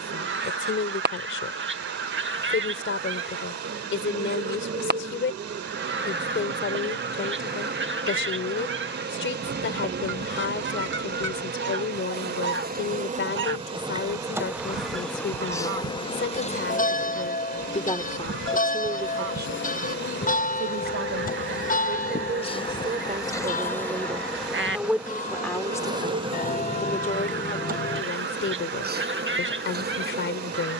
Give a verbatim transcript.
but seemingly cut it short. Sydney stopped and looked at her. Is it no use, Missus Hubert? He exclaimed suddenly, turning to her. Does she mean it? Streets that had been hives of activity since early morning were being abandoned to silence, darkness, and sweeping wind. The sentence had, as it were, begun at thought, but seemingly cut it short. Sydney stopped and looked at her. Her fingers were still bent over their label, and would be for hours to come. The majority had left to run stable work, which uncontriving brain.